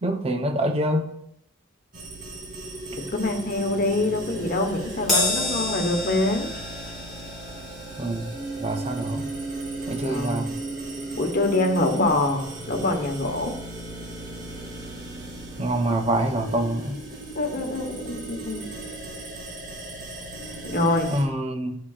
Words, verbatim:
Nước thì nó đỡ dơ. Thì cứ mang theo đi, đâu có gì đâu, miễn sao bánh nó ngon là được mà. Ừ, rồi sao nữa? Buổi trưa sao? Buổi trưa đi ăn lẩu bò, lẩu bò nhà gỗ. Ngon mà vải là tôm. Rồi. Ừ.